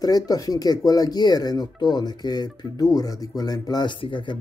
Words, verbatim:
stretto affinché quella ghiera in ottone, che è più dura di quella in plastica che